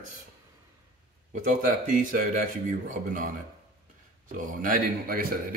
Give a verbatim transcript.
Without that piece, I would actually be rubbing on it. So, and I didn't, like I said, I